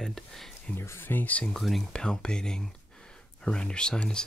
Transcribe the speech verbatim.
in your face, including palpating around your sinuses.